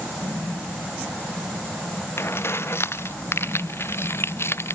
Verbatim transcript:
(no speech)